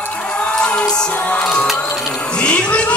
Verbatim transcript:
行くぞ！